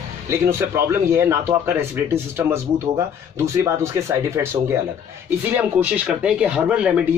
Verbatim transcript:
लेकिन उससे प्रॉब्लम ये है, ना तो आपका रेस्पिरेटरी सिस्टम मजबूत होगा, दूसरी बात उसके साइड इफेक्ट्स होंगे अलग। इसीलिए हम कोशिश करते हैं कि हर्बल रेमेडी